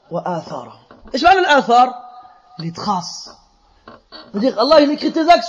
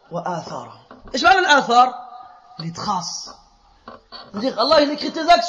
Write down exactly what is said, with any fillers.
وآثارهم. إيش معنى الآثار؟ اللي تخاص. الله il écrit tes actions.